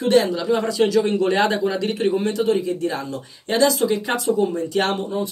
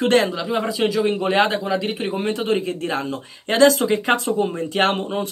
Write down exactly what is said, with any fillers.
chiudendo la prima frazione di gioco in goleada con addirittura i commentatori che diranno: e adesso che cazzo commentiamo? Non